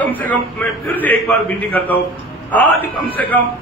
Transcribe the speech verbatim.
कम से कम मैं फिर से एक बार विनती करता हूँ, आज कम से कम